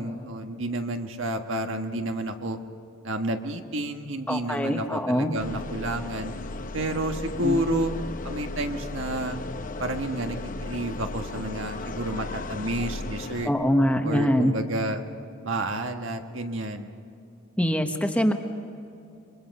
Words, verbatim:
Oo, hindi naman siya parang hindi naman ako, um, nabitin, hindi naman Okey, ako oo. talagang nakulangan. Pero Hmm. siguro, ah, may times na parang yun nga nagki-crave ako sa mga siguro matatamis, dessert Oo nga, or 'yan. kumbaga maaalat, ganyan. Yes, kasi ma